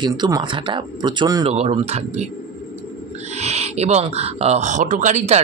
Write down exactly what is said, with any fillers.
কিন্তু মাথাটা প্রচণ্ড গরম থাকবে এবং হঠকারিতার